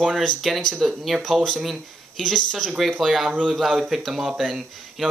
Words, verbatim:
corners, getting to the near post. I mean, he's just such a great player. I'm really glad we picked him up, and you know.